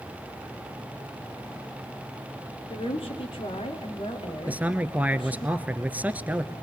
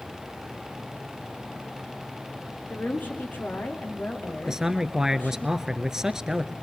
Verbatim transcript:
The room should be dry and well aired. The sum required was offered with such delicacy